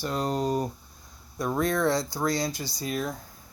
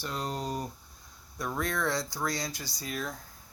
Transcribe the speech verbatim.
So the rear at three inches here,